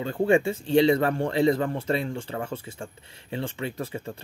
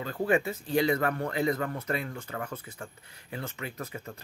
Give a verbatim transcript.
de juguetes y él les va, él les va a mostrar en los trabajos que está, en los proyectos que está trabajando.